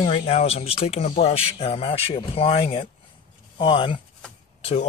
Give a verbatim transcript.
Right now is I'm just taking the brush and I'm actually applying it on to